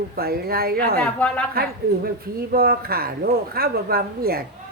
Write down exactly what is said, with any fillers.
ไปไล่ร้อยขั้นอื่นไปผีบ่ขาโลข้าวบะบางเวียด